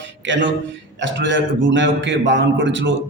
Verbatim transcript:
কেন অ্যাস্ট্রোলজার গুরুনায়ককে বারণ করেছিল